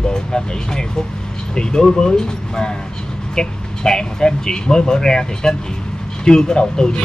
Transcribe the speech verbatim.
độ ba tỷ hai phút. Thì đối với mà các bạn mà các anh chị mới mở ra thì các anh chị chưa có đầu tư nhiều